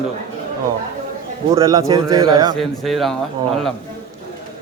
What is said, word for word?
ஊரெல்லாம் சேர்ந்து செய்கிறாங்க. சேர்ந்து செய்கிறாங்க. நல்ல